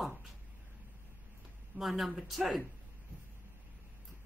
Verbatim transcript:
My number two.